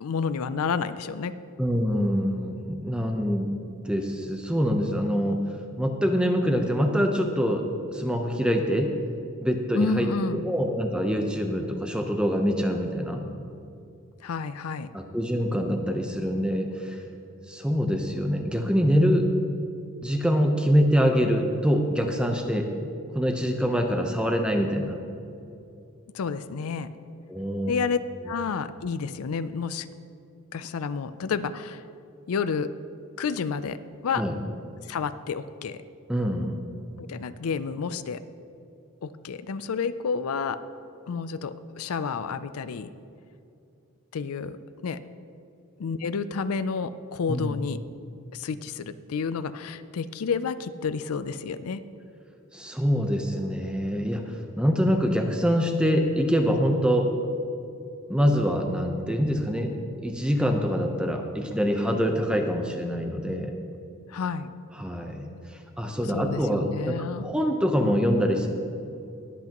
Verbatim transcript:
ものにはならないでしょうね。うーん、なんです。そうなんです。あの、全く眠くなくて、またちょっとスマホ開いて、ベッドうんに入ってうん。も、なんか YouTube とかショート動画見ちゃうみたいなはいはい。悪循環だったりするんで、そうですよね。逆に寝る時間を決めてあげると逆算して、このいちじかんまえから触れないみたいな。そうですね。うで、やれたーん。らいいですよね。もしかしたらもう、例えば夜くじまでははい。触ってオッケうん。ーみたいな、ゲームもしてオッケー。でもそれ以降は、もうちょっとシャワーを浴びたりっていうね、寝るための行動うん。にスイッチするっていうのができればきっと理想ですよね。そうですね。いや、なんとなく逆算していけば、ほんと、まずは何て言うんですかね、いちじかんとかだったら、いきなりハードル高いかもしれないので。はい。はい。あ、そうだ、あとそうですよは、なんかね。本とかも読んだりす